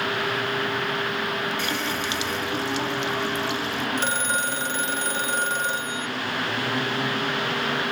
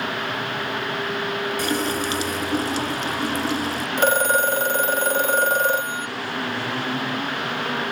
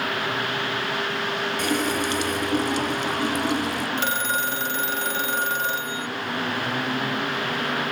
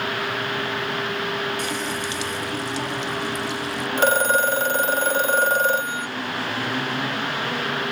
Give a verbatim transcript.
(no speech)